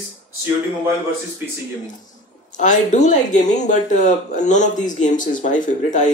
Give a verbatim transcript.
C O D Mobile versus P C gaming? I do like gaming, but uh, none of these games is my favorite. I